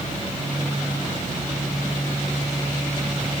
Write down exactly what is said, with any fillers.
(no speech)